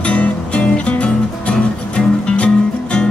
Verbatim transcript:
(no speech)